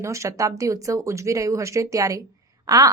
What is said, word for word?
નો શતાબ્દી ઉત્સવ ઉજવી રહ્યું હશે ત્યારે આ